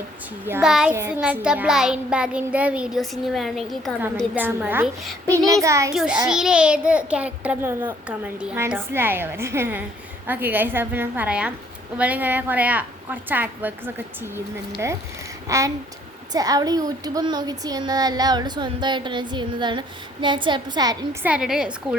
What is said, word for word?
Guys ഇങ്ങനത്തെ blind ബാഗിന്റെ videos ഇനി വേണമെങ്കിൽ കമന്റ് ചെയ്താൽ മതി. പിന്നെ ഖുഷിയിലെ ഏത് ക്യാരക്ടർ എന്നൊന്ന് കമന്റ് ചെയ്യാം, മനസ്സിലായോ? ഓക്കെ ഗൈസ്, അപ്പോൾ ഞാൻ പറയാം. ഇവളിങ്ങനെ കുറേ കുറച്ച് ആർട്ട് വർക്ക്സ് ഒക്കെ ചെയ്യുന്നുണ്ട്. ആൻഡ് അവൾ യൂട്യൂബൊന്നും നോക്കി ചെയ്യുന്നതല്ല, അവൾ സ്വന്തമായിട്ട് തന്നെ ചെയ്യുന്നതാണ്. ഞാൻ ചിലപ്പോൾ സാറ്റർഡേ എനിക്ക് സാറ്റർഡേ സ്കൂൾ